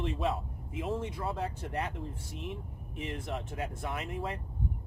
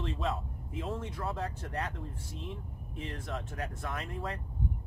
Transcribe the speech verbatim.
really well. The only drawback to that that we've seen is, uh, to that design anyway,